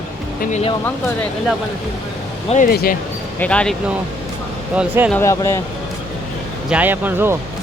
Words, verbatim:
તમે લેવા માંગતો હોય તો ગલ્લા પણ મળી રહેશે કંઈક આ રીતનું સ્ટોલ છે ને હવે આપણે જાય પણ જો